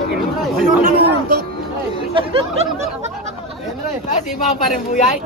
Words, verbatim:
Kasi mga parang buyay.